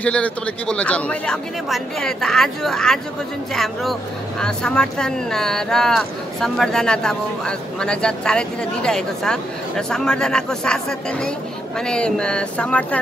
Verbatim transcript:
तपाईले के बोल्न चाहनुहुन्छ? मैले अघि नै भनिदिएँ त, आज आजको जुन चाहिँ हाम्रो समर्थन र सम्बर्धना त अब माने चारैतिर दिइरहेको छ र सम्बर्धनाको साथसाथै नै माने समर्थन